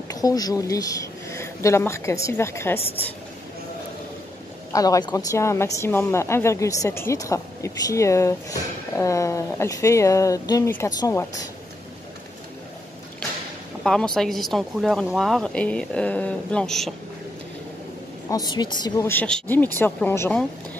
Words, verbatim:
trop jolie de la marque Silvercrest. Alors elle contient un maximum un virgule sept litres et puis euh, euh, elle fait euh, deux mille quatre cents watts. Apparemment ça existe en couleur noire et euh, blanche. Ensuite, si vous recherchez des mixeurs plongeants,